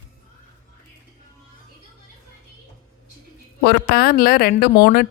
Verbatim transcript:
ஒரு பேனில் ரெண்டு மூணு